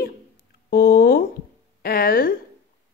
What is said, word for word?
O L